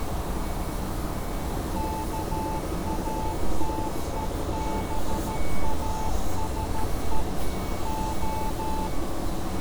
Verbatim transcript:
(no speech)